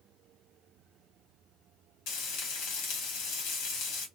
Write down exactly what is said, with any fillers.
(no speech)